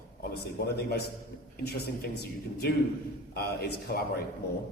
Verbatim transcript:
Honestly, one of the most interesting things that you can do uh, is collaborate more.